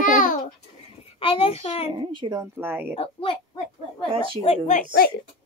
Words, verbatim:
No. I just want. You don't like it. Oh, wait, wait, wait, wait, but you wait, lose. wait, wait.